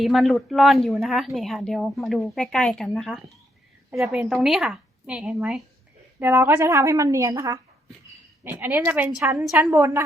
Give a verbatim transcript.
มันหลุดร่อนอยู่นะคะนี่ค่ะเดี๋ยวมาดูใกล้ๆกันนะคะจะเป็นตรงนี้ค่ะนี่เห็นไหมเดี๋ยวเราก็จะทำให้มันเนียนนะคะนี่อันนี้จะเป็นชั้นชั้นบนนะคะ